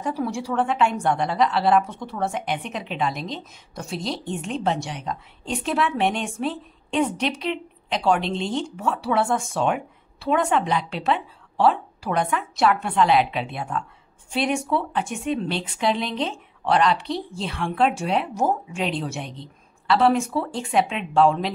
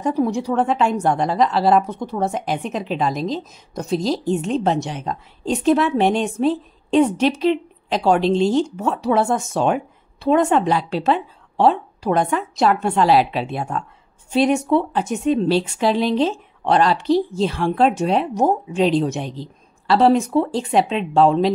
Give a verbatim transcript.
था तो मुझे थोड़ा सा टाइम ज़्यादा लगा। अगर आप उसको थोड़ा सा ऐसे करके डालेंगे तो फिर ये ईजिली बन जाएगा। इसके बाद मैंने इसमें इस डिप के अकॉर्डिंगली ही बहुत थोड़ा सा सॉल्ट, थोड़ा सा ब्लैक पेपर और थोड़ा सा चाट मसाला ऐड कर दिया था। फिर इसको अच्छे से मिक्स कर लेंगे और आपकी ये हंकट जो है वो रेडी हो जाएगी। अब हम इसको एक सेपरेट बाउल में